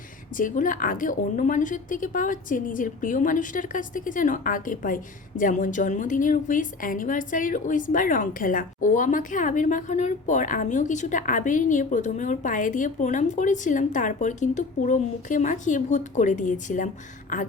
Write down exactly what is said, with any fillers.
যেগুলো আগে অন্য মানুষের থেকে পাওয়াচ্ছে নিজের প্রিয় মানুষটার কাছ থেকে যেন আগে পাই, যেমন জন্মদিনের উইশ, অ্যানিভার্সারির উইশ বা রং খেলা। ও আমাকে আবির মাখানোর পর আমিও কিছুটা আবির নিয়ে প্রথমে ওর পায়ে দিয়ে প্রণাম করেছিলাম, তারপর কিন্তু পুরো মুখে মাখিয়ে ভূত করে দিয়েছিলাম।